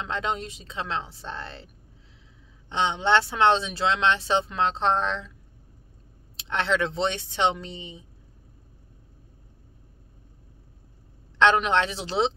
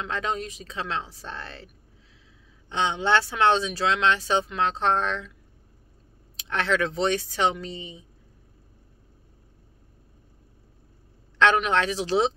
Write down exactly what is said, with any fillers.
I don't usually come outside. Um, last time I was enjoying myself in my car, I heard a voice tell me, I don't know, I just looked